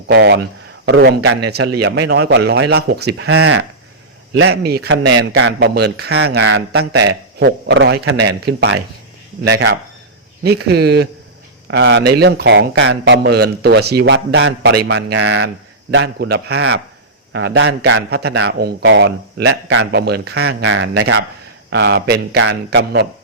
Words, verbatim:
กรรวมกันเนี่ยเฉลี่ยไม่น้อยกว่าร้อยละหกสิบห้าและมีคะแนนการประเมินค่างานตั้งแต่หกร้อยคะแนนขึ้นไปนะครับนี่คือในเรื่องของการประเมินตัวชี้วัดด้านปริมาณงานด้านคุณภาพด้านการพัฒนาองค์กรและการประเมินค่างานนะครับเป็นการกำหนด